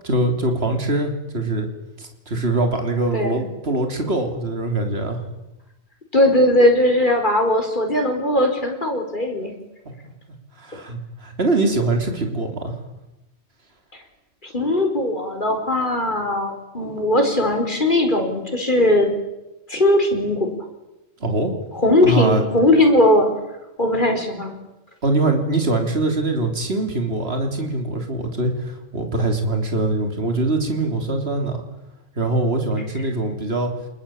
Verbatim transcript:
就就狂吃，就是就是要把那个对菠菠萝吃够，就那种感觉啊。对对对，就是要把我所见的菠萝全放我嘴里。哎，那你喜欢吃苹果吗？苹果的话，嗯，我喜欢吃那种就是青苹果，哦，红苹啊，红苹果我我不太喜欢。哦，你欢你喜欢吃的是那种青苹果啊？那青苹果是我最我不太喜欢吃的那种苹果，我觉得青苹果酸酸的，然后我喜欢吃那种比较